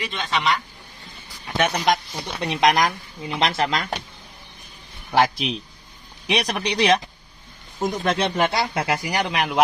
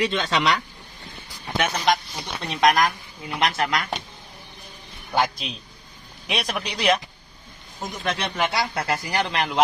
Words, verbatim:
Ini juga sama, ada tempat untuk penyimpanan minuman sama laci. Oke, seperti itu ya. Untuk bagian belakang bagasinya lumayan luas.